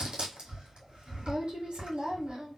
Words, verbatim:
Why would you be so loud now?